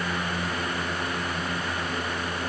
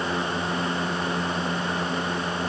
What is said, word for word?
(no speech)